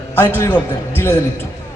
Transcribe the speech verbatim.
আরেকটু রিভার্ব দেন, দিলে দেন একটু।